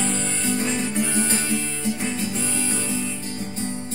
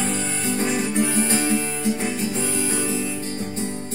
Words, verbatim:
(no speech)